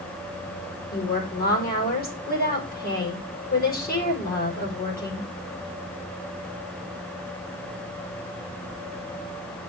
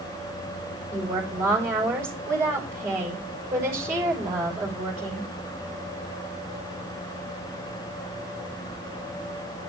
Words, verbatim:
We work long hours without pay for the sheer love of working.